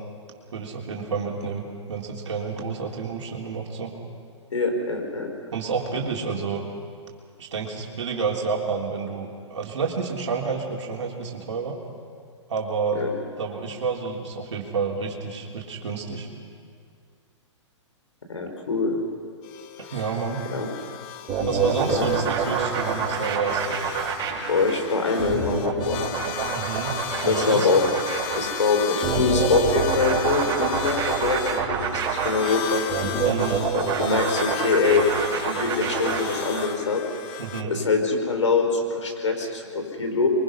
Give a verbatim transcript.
würde ich's auf jeden Fall mitnehmen, wenn's jetzt keine großartigen Umstände macht so. Ja, ja, ja. Und ist auch billig, also ich denke, es ist billiger als Japan, wenn du also vielleicht nicht in Shanghai, ich glaube, Shanghai ist bisschen teurer, aber Ja. da, wo ich war, so ist auf jeden Fall richtig, richtig günstig. Ja, cool. Ja, Mann. Ja. Was war sonst so das Exotischste, wo du bisher warst? Boah, ich war einmal in Marokko. Mhm. Das war aber auch das war auch 'n cooles Spot generell in Europa. Da merkst du, okay, ey, man will jetzt schon was anderes ab. Mhm. Ist halt super laut, super stressig, super viel los.